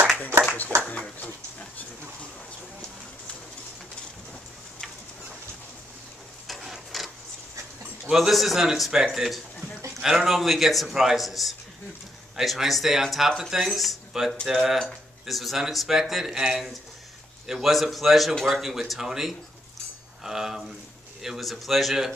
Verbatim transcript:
I think Walter's got in there too. Well, this is unexpected. I don't normally get surprises. I try and stay on top of things, but uh, this was unexpected, and it was a pleasure working with Tony. Um, it was a pleasure